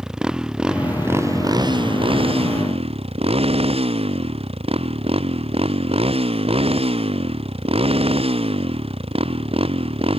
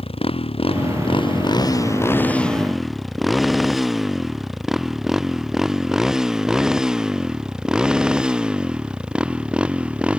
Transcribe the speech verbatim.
(no speech)